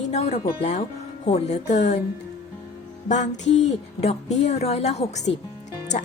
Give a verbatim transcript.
นอกระบบแล้วโหดเหลือเกินบางที่ดอกเบี้ยร้อยละหกสิบ